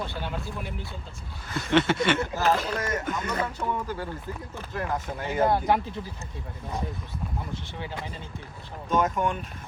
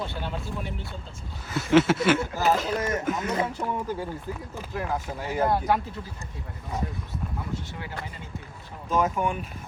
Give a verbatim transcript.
আমার জীবন এমনি চলতেছে আসলে আমরা তো সময় মতো বের হইছি কিন্তু ট্রেন আসে না এই আর কি জানতে ছুটি থাকতেই পারে মানুষের সবাই এটা মাইনা নিতে তো এখন